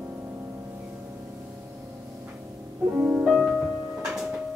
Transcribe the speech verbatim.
(no speech)